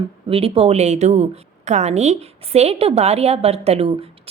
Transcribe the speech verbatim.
విడిపోలేదు. కానీ సేటు భార్యాభర్తలు